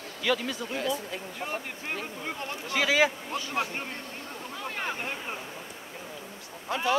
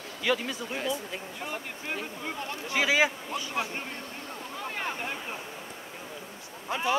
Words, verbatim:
Hier, die müssen rüber. Schiri. Anfang.